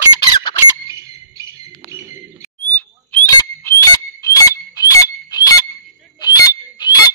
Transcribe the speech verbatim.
(no speech)